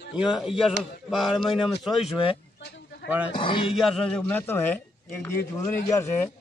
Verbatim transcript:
अगियार सौ बारह महीने में सौ है, पर अगियार सौ जो मैं तो है एक जी अगियार से